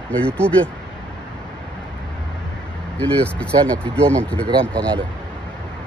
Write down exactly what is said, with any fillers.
на ютубе или в специально отведенном телеграм-канале.